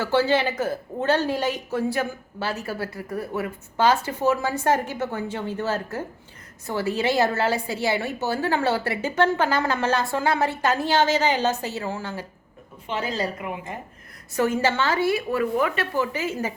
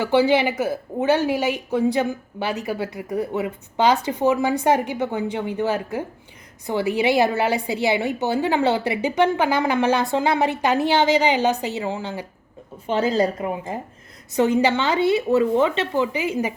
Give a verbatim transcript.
கொஞ்சம் எனக்கு உடல்நிலை கொஞ்சம் பாதிக்கப்பட்டிருக்குது. ஒரு பாஸ்ட் ஃபோர் மந்த்ஸாக இருக்குது, இப்போ கொஞ்சம் இதுவாக இருக்குது. ஸோ அது இறை அருளால் சரியாயிடும். இப்போ வந்து நம்மளை ஒருத்தர் டிபெண்ட் பண்ணாமல் நம்மளாம் சொன்ன மாதிரி தனியாகவே தான் எல்லாம் செய்கிறோம் நாங்கள் ஃபாரினில் இருக்கிறவங்க. ஸோ இந்த மாதிரி ஒரு ஓட்டை போட்டு இந்த